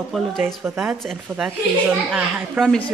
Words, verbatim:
Apologize for that, and for that reason, uh, I promise you